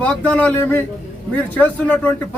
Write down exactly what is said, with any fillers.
వాగ్దానాలు ఏమి, మీరు చేస్తున్నటువంటి